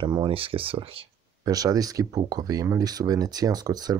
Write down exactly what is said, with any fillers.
špemonijske svrhe. Pešadijski pukovi imali su venecijansko crveno